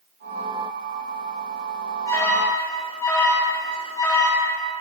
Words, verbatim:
(no speech)